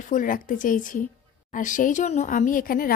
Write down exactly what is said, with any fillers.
ফুল রাখতে চেয়েছি, আর সেই জন্য আমি এখানে